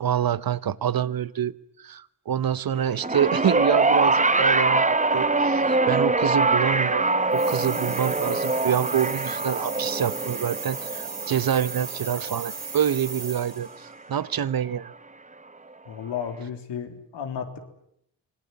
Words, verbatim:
Vallahi kanka adam öldü. Ondan sonra işte ya birazcık daha devam etti. Ben o kızı bulamıyorum. O kızı bulmam lazım. Rüyamda onun yüzünden hapis yaptım zaten. Cezaevinden firar falan. Öyle bir rüyaydı. Ne yapacağım ben ya? Vallahi Hulusi anlattık.